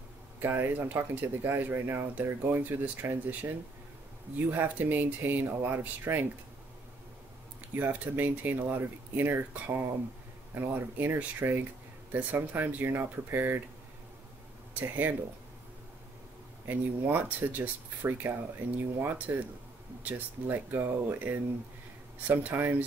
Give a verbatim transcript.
guys, I'm talking to the guys right now that are going through this transition. You have to maintain a lot of strength. You have to maintain a lot of inner calm and a lot of inner strength that sometimes you're not prepared to handle. And you want to just freak out and you want to just let go, and sometimes